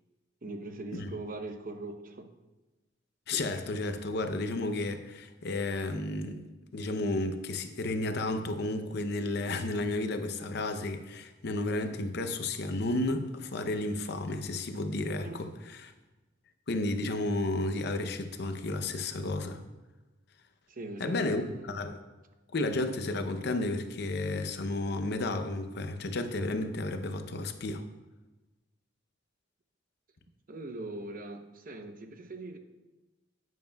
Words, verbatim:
quindi preferisco fare il corrotto. Certo, certo, guarda, diciamo che, ehm, diciamo che si regna tanto comunque nel- nella mia vita questa frase che mi hanno veramente impresso, sia non fare l'infame, se si può dire, ecco. Quindi diciamo sì, avrei scelto anche io la stessa cosa. Sì, Ebbene, così. guarda, qui la gente se la contende perché stanno a metà comunque, c'è gente che veramente avrebbe fatto la spia. Allora, senti, preferire